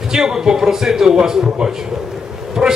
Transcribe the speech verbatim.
Хотів би попросити у вас пробачення.